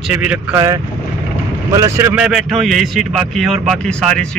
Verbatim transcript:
पीछे भी रखा है। मतलब सिर्फ मैं बैठा हूँ यही सीट बाकी है और बाकी सारी सीट